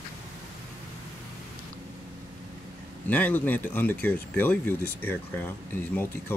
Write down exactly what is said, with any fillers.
Now you're looking at the undercarriage belly view of this aircraft in these multi-color